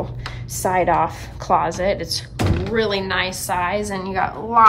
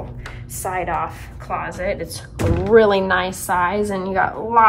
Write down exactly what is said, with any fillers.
side off closet. It's a really nice size and you got lots